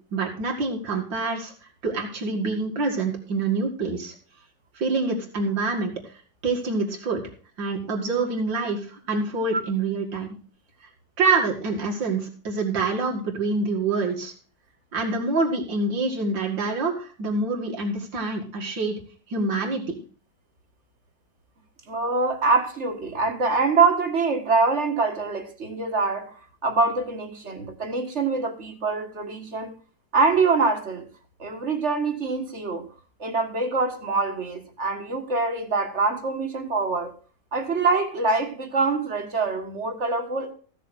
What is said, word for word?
But nothing compares to actually being present in a new place, feeling its environment, tasting its food, and observing life unfold in real time. Travel, in essence, is a dialogue between the worlds, and the more we engage in that dialogue, the more we understand a shared humanity. Uh, absolutely. At the end of the day, travel and cultural exchanges are about the connection, the connection with the people, tradition, and even ourselves. Every journey changes you in a big or small ways, and you carry that transformation forward. I feel like life becomes richer, more colorful,